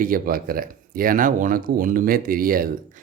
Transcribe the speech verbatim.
படிக்க பார்க்குற. ஏன்னா உனக்கு ஒன்றுமே தெரியாது.